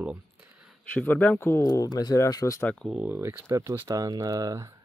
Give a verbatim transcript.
Și vorbeam cu meseriașul ăsta, cu expertul ăsta în